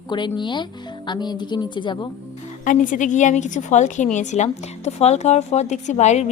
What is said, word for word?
করে নিয়ে আমি এদিকে নিচে যাব। আর নিচেতে গিয়ে আমি কিছু ফল খেয়ে নিয়েছিলাম। তো ফল খাওয়ার পর দেখছি বাইরের